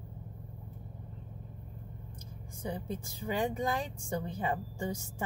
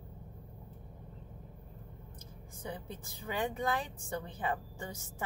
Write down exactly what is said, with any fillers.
So if it's red light, so we have to stop.